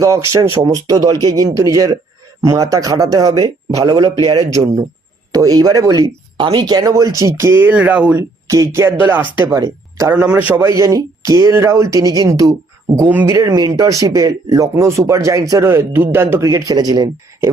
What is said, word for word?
Auction সমস্ত দলকে কিন্তু নিজের মাথা খাটাতে হবে ভালো ভালো প্লেয়ারের জন্য। তো এইবারে বলি আমি কেন বলছি কে এল রাহুল কেকেআর দলে আসতে পারে, কারণ আমরা সবাই জানি কে এল রাহুল তিনি কিন্তু গম্ভীরের মেন্টরশিপে লখনৌ সুপার জায়ান্টসের হয়ে দুর্দান্ত ক্রিকেট খেলেছিলেন